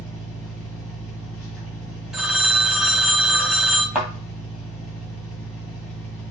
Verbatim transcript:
(no speech)